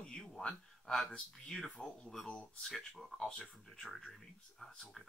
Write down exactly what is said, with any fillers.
you one, uh, this beautiful little sketchbook, also from Datura Dreamings. Uh, so we'll get that.